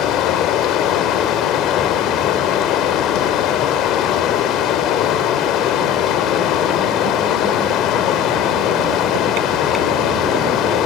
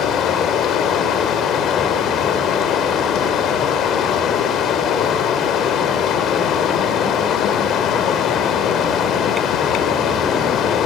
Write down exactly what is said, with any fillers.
(no speech)